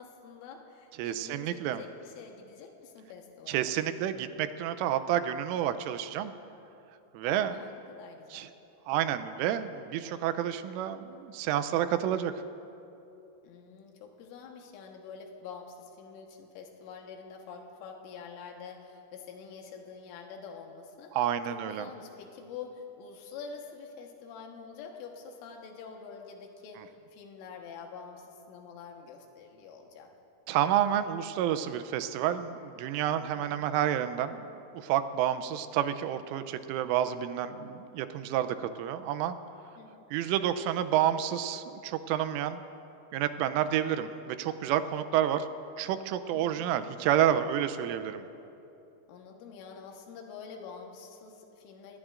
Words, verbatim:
Aslında ilgini Kesinlikle. çekecek bir şey. Gidecek misin festivale? Kesinlikle gitmekten öte hatta gönüllü olarak çalışacağım ve A! Ne kadar güzel. ç Aynen ve birçok arkadaşım da seanslara katılacak. Imm, çok güzelmiş, yani, böyle, f bağımsız filmler için festivallerin de farklı farklı yerlerde ve senin yaşadığın yerde de olması Aynen çok öyle. güzelmiş. Peki, bu uluslararası bir festival mi olacak yoksa sadece o bölgedeki Hıh. filmler veya bağımsız sinemalar mı gösteriliyor olacak? Tamamen uluslararası bir festival. Dünyanın hemen hemen her yerinden ufak, bağımsız, tabii ki orta ölçekli ve bazı bilinen yapımcılar da katılıyor ama Hı hı. yüzde doksanı bağımsız, çok tanınmayan yönetmenler diyebilirim ve çok güzel konuklar var. Çok çok da orijinal hikâyeler var, öyle söyleyebilirim. Anladım. Yani, aslında, böyle, bağımsız filmler